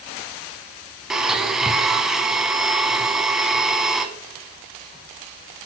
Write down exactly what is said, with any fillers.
(no speech)